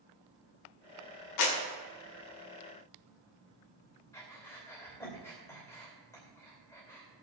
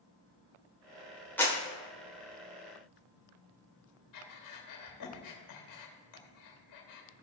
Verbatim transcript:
(no speech)